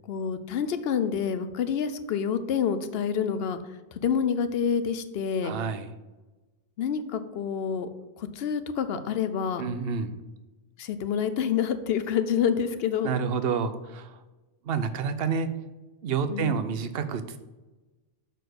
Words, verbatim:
こう短時間で分かりやすく要点を伝えるのがとても苦手でして、はい。何かこうコツとかがあれうんうばん。教えてもらいたいなっていう感じなんですけど。なるほど。まあ、なかなかね、要点をうん。短くつ